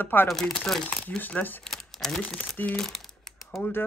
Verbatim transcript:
the part of it, so it's useless. And this is the holder.